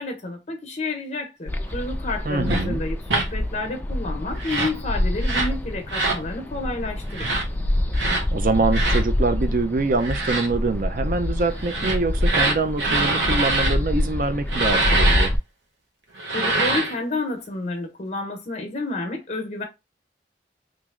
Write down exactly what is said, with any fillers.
tanıtmak işe yarayacaktır. Kronu Hı kartlarını hı. hazırlayıp sohbetlerde kullanmak yeni ifadeleri günlük dile katmalarını kolaylaştırır. O zaman çocuklar bir duyguyu yanlış tanımladığında hemen düzeltmek mi yoksa kendi anlatımlarını kullanmalarına izin vermek mi daha etkili oluyor? Çocukların kendi anlatımlarını kullanmasına izin vermek özgüven